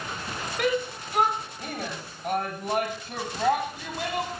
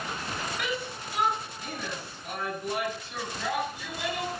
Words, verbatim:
Mister Venus, I'd like to rock you in a